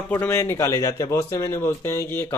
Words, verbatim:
Output में निकाले जाते हैं। बहुत से मैंने बोलते हैं कि ये